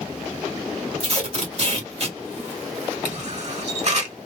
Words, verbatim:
(no speech)